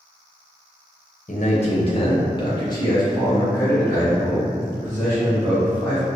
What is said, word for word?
In nineteen ten, Doctor T S Palmer credited Idaho with the possession of about five